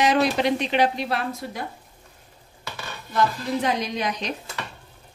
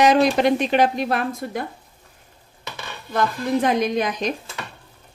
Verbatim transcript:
तयार होईपर्यंत इकडे आपली वाम सुद्धा वाफलून झालेली आहे।